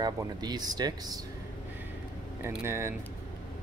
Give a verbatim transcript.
Grab one of these sticks, and then